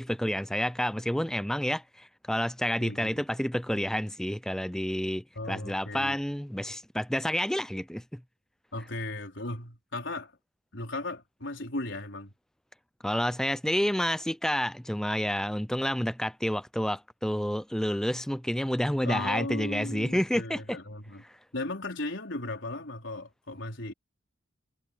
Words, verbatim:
perkuliahan saya, Kak. Meskipun emang ya, kalau secara detail Mhm. itu pasti di perkuliahan sih. Kalau di kelas Oh, oke. delapan, basis bas dasarnya aja lah gitu. Oke, oke. Oh, kakak, lu kakak masih kuliah emang? Kalau saya sendiri masih, Kak. Cuma ya untunglah mendekati waktu-waktu lulus. Mungkinnya mudah-mudahan itu juga Oh, sih. oke. Heeh, heeh. Lah emang kerjanya udah berapa lama kok kok masih?